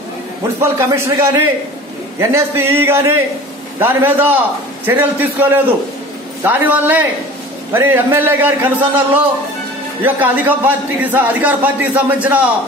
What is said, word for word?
Municipal commissioner గాని NSP గాని దాని మీద చర్యలు తీసుకోలేదు. దానివల్లే మరి ఎమ్మెల్యే గారి కనుసన్నల్లో ఈ యొక్క అధికార పార్టీకి అధికార పార్టీకి సంబంధించిన